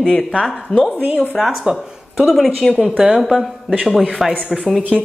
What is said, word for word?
tá? Novinho o frasco, ó. Tudo bonitinho com tampa. Deixa eu borrifar esse perfume aqui.